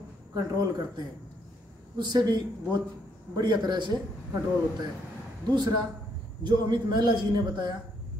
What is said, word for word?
Control करते हैं, उससे भी बहुत बढ़िया तरह से कंट्रोल होता है। दूसरा जो अमित महिला जी ने बताया